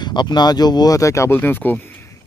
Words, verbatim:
अपना जो वो होता है क्या बोलते हैं उसको,